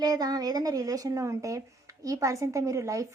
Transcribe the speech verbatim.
లేదా ఏదైనా రిలేషన్లో ఉంటే ఈ పర్సన్తో మీరు లైఫ్